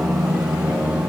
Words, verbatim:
(no speech)